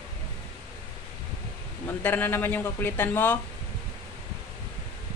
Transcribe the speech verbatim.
Mandar na naman yung kakulitan mo.